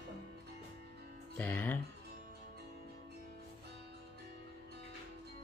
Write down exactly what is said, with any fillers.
đã